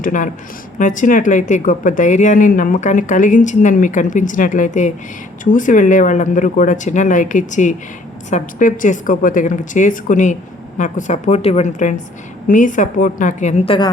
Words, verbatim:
అంటున్నాను. నచ్చినట్లయితే గొప్ప ధైర్యాన్ని నమ్మకాన్ని కలిగించిందని మీకు అనిపించినట్లయితే చూసి వెళ్ళే వాళ్ళందరూ కూడా చిన్న లైక్ ఇచ్చి సబ్స్క్రైబ్ చేసుకోకపోతే కనుక చేసుకుని నాకు సపోర్ట్ ఇవ్వండి ఫ్రెండ్స్. మీ సపోర్ట్ నాకు ఎంతగా